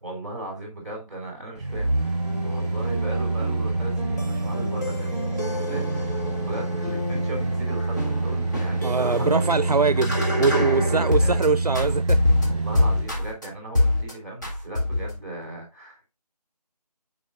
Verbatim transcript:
والله العظيم بجد أنا أنا مش فاهم، والله بقى له بقى له ثلاث سنين مش معانا الموبايل ده تاني، أقسم بالله بجد الاتنين شامبيونز ليج اللي خدهم دول يعني آه برفع الحواجب وال- والسح- والسحر والشعوذة. والله العظيم بجد يعني أنا هو نصيبي فاهم، بس لأ بجد